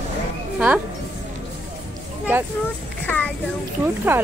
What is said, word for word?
हाँ? क्या फ्रूट खा रहा हूँ। फ्रूट खा